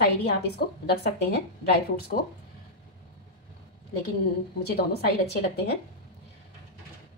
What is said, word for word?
Side ही आप इसको रख सकते हैं ड्राई फ्रूट्स को, लेकिन मुझे दोनों साइड अच्छे लगते हैं।